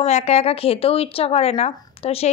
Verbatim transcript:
একা একা খেতেও ইচ্ছা করে না, তো সেই